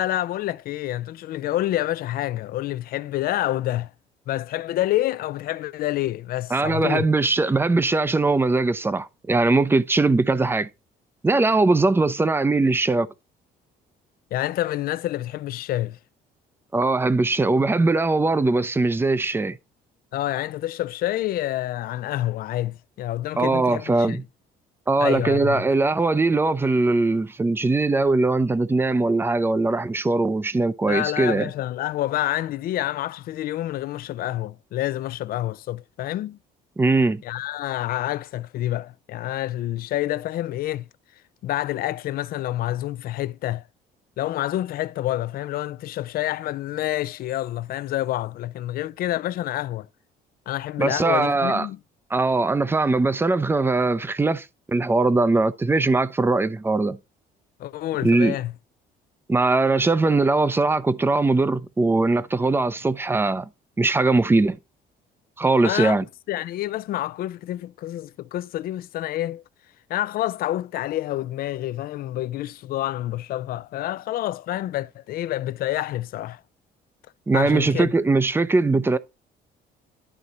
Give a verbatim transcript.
لا لا، بقول لك ايه، انت مش اللي قول لي يا باشا حاجه، قول لي بتحب ده او ده، بس تحب ده ليه او بتحب ده ليه، بس انا على طول. بحب الش... بحب الشاي عشان هو مزاج الصراحه، يعني ممكن تشرب بكذا حاجه زي القهوه بالظبط، بس انا اميل للشاي اكتر. يعني انت من الناس اللي بتحب الشاي؟ اه احب الشاي وبحب القهوه برضه بس مش زي الشاي. اه يعني انت تشرب شاي آه، عن قهوه عادي، يعني قدامك اتنين اه تحب فاهم. الشاي. اه ايوه لكن ايوه. لا- القهوه دي اللي هو في ال... في الشديد قوي، اللي هو انت بتنام ولا حاجه ولا رايح مشوار ومش نام لا كويس لا يا كده يعني. باشا، أنا القهوه بقى عندي دي يا عم، ما اعرفش ابتدي اليوم من غير ما اشرب قهوه، لازم اشرب قهوه الصبح، فاهم؟ امم. يعني انا عكسك في دي بقى، يعني انا الشاي ده فاهم ايه، بعد الاكل مثلا لو معزوم في حته، لو معزوم في حته بره، فاهم؟ لو انت تشرب شاي يا احمد ماشي يلا، فاهم؟ زي بعض، لكن غير كده يا باشا انا قهوه، انا احب بس القهوه دي، اه فاهم؟ آه، انا فاهمك، بس انا في خ- في خلاف في الحوار ده، ما اتفقش معاك في الراي في الحوار ده. قول طب ايه. ما انا شايف ان القهوه بصراحه كترها مضر، وانك تاخدها على الصبح آه، مش حاجه مفيده خالص انا يعني. بص يعني ايه، بسمع اقوال كتير في القصص، في القصه دي، بس انا ايه، يعني خلاص اتعودت عليها ودماغي فاهم، ما بيجيليش صداع لما بشربها، فخلاص فاهم، بقت ايه، بقت بتريحني بصراحه، ما هي عشان مش كده. فكره مش فكره